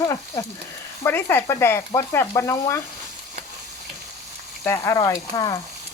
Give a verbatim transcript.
ไม่ได้ใส่ปลาแดกบดแซ่บบดนัวแต่อร่อยค่ะ